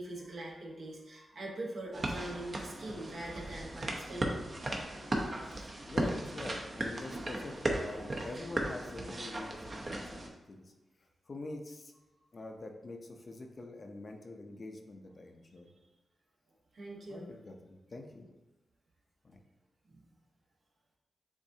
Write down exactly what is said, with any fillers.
physical activities. I prefer observing the skill rather than participating. Yeah, that's right. And that's perfect. Uh, everyone has their own different things. For me, it's uh, that mix of physical and mental engagement that I enjoy. Thank All you. right, Catherine. Thank you. Bye.